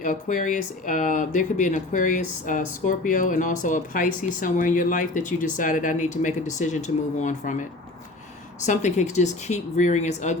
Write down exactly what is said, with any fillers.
Aquarius, uh, there could be an Aquarius, uh, Scorpio, and also a Pisces somewhere in your life that you decided I need to make a decision to move on from it. Something can just keep rearing its ugly